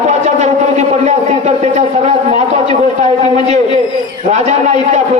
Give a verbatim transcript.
जर उपयोगी पडले असतील तर त्याच्यात सगळ्यात महत्वाची गोष्ट आहे ती म्हणजे राजांना इतक्या